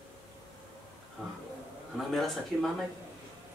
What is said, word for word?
हाँ, anak merah sakit mana?